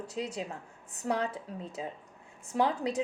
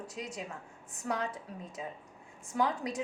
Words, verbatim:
છે, જેમાં smart meter smart meter